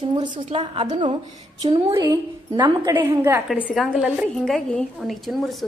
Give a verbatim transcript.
ಚುನ್ಮುರಿ ಸೂಸ್ಲ ಅದನ್ನು ಚುನ್ಮುರಿ ನಮ್ಮ ಕಡೆ ಹಂಗ ಆ ಕಡೆ ಸಿಗಂಗಿಲ್ಲಲ್ರಿ, ಹಿಂಗಾಗಿ ಅವನಿಗೆ ಚುನ್ಮುರಿ